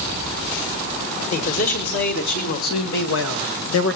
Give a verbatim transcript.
The physicians say that she will soon be well. There were